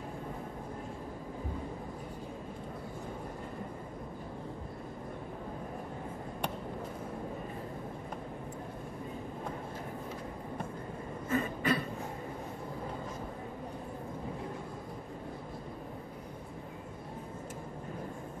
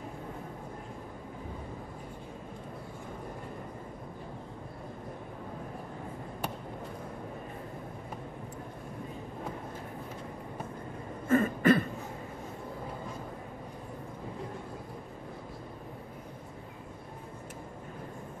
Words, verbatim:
(no speech)